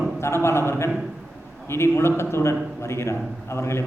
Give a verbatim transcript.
தனபால் அவர்கள் இனி முழக்கத்துடன் வருகிறார். அவர்களை